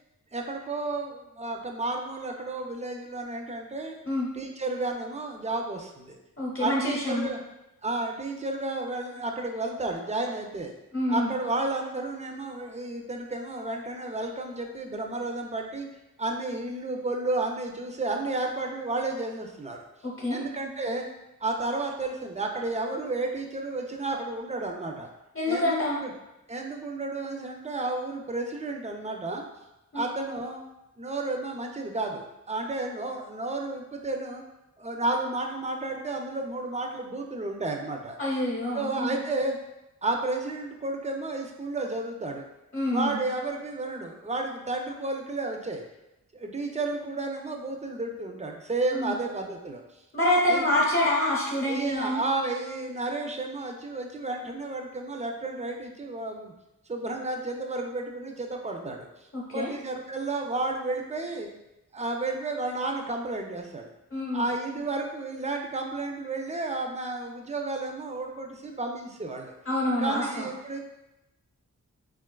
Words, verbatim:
ఎక్కడికో అక్కడ మారుమూల ఎక్కడో విలేజ్‌లోనే ఏంటంటే హ్మ్. టీచర్‌గానేమో జాబ్ వస్తుంది. ఓకే. ఆ మంచి విషయం. టీచర్‌గా ఆ! టీచర్‌గా వెళ్ అక్కడికి వెళ్తాడు జాయిన్ అయితే. హ్మ్. హ్మ్. అక్కడ వాళ్ళందరూనేమో ఇతనికేమో వెంటనే వెల్కమ్ చెప్పి బ్రహ్మరథం పట్టి అన్ని ఇల్లు, పొల్లు అన్నీ చూసి అన్ని ఏర్పాట్లు వాళ్ళే చేసేస్తున్నారు. ఓకే. ఎందుకంటే ఆ తర్వాత తెలిసింది అక్కడ ఎవరు ఏ టీచరు వచ్చినా అక్కడ ఉండడనమాట. ఎందుకట? ఎందుకుండు ఎందుకుండడు అనేసంటే ఆ ఊరి ప్రెసిడెంట్ అనమాట. హ్మ్. అతను నోరేమో మంచిది కాదు. అంటే నో నోరు విప్పితేను ఓ నాలుగు మాటలు మాట్లాడితే అందులో మూడు మాటలు బూతులు ఉంటాయన్నమాట. అయ్యయ్యో! సో, హ్మ్. అయితే ఆ ప్రెసిడెంట్ కొడుకేమో ఈ స్కూల్‌లో చదువుతాడు. హ్మ్. హ్మ్. వాడు ఎవరికీ వినడు. వాడికి తండ్రి పోలికలే వచ్చాయి. టీచర్లు కూడానేమో బూతులు తిడుతూ ఉంటాడు. సేమ్ హ్మ్. అదే పద్ధతిలో. మరి ఈ అతన్ని మార్చాడా ఆ స్టూడెంట్‌ని ఈయన గాని? ఆ! ఈ నరేష్ ఏమో వచ్చి, వచ్చి వెంటనే వాడికేమో లెఫ్ట్ అండ్ రైట్ ఇచ్చి వ శుభ్రంగా చింత పరుగు పెట్టుకొని చిత కొడతాడు. ఓకే. కొట్టేసరికల్లా వాడు వెళ్ళిపోయి ఆహ్, వెళ్ళిపోయి వాళ్ళ నాన్న కంప్లెయింట్ చేస్తాడు. హ్మ్. ఆహ్, ఇదివరకు ఇలాంటి కంప్లెయింట్లు వెళ్ళి ఆహ్, మా ఉద్యోగాలేమో ఊడగొట్టేసి పంపించేసేవాళ్ళు. అవునవును. కానీ వాస్తవం. ఇప్పుడు